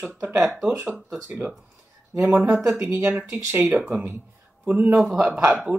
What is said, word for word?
সত্যটা এত সত্য ছিল যে মনে হতো তিনি যেন ঠিক সেই রকমই পূর্ণ